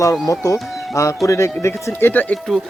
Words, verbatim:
মতো করে রেখেছেন। এটা একটু